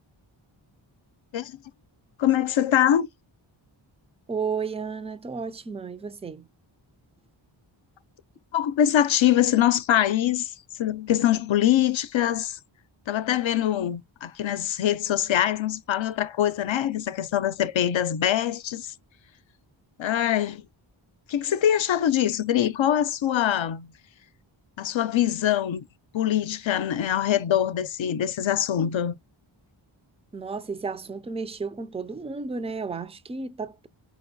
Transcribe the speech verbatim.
Como é que você tá? Oi, Ana, tô ótima. E você? Um pouco pensativa esse nosso país, essa questão de políticas. Estava até vendo aqui nas redes sociais, não se fala em outra coisa, né? Dessa questão da C P I das bestes. Ai, o que que você tem achado disso, Dri? Qual é a sua, a sua visão política, né, ao redor desse, desses assuntos? Nossa, esse assunto mexeu com todo mundo, né? Eu acho que tá.